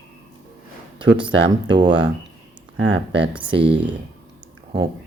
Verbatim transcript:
ชุดสามตัวห้าแปดสี่หก